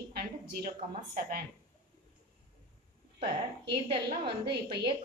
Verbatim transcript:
and zero comma seven. இப்போ இதெல்லாம் வந்து இப்போ a